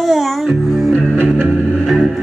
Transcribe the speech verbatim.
storm.